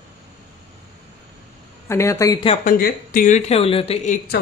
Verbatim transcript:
आणि आता इथे आपण जे तीळ ठेवले होते एक